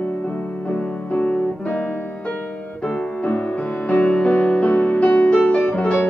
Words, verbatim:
(no speech)